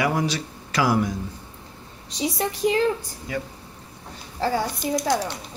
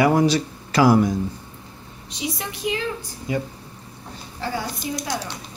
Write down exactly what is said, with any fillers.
That one's a common. She's so cute. Yep. Okay, let's see what the other one is.